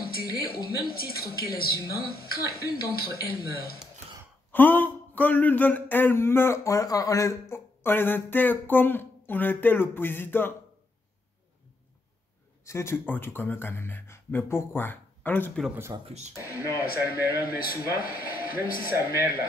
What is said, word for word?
enterrées au même titre que les humains quand une d'entre elles meurt. Hein? Quand l'une d'entre elles meurt, on, on, on, on les enterre comme on était le président. C'est tu, oh, tu connais quand même. Mais pourquoi? Allons-y, puis on passe à plus. Non, ça ne meurt pas, mais souvent, même si ça meurt là,